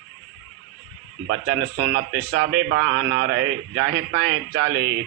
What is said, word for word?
बचन सुनत सब बानर जाहि तैं चले